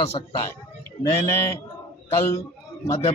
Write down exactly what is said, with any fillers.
सकता है। मैंने कल मध्य